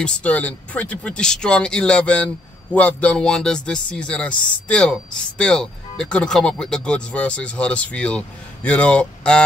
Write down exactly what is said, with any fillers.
Sterling, pretty, pretty strong eleven who have done wonders this season, and still, still, they couldn't come up with the goods versus Huddersfield, you know. Uh,